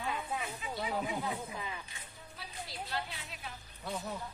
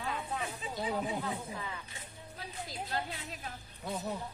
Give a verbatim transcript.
มันติดแล้วใช่ไหมพี่ก๊อฟ